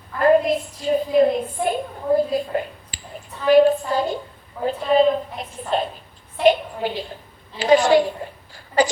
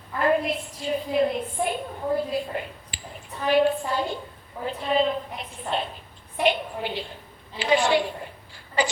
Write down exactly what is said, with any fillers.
Are these two feelings same or different? Like tired of studying or tired of exercising? Same or different? And how different?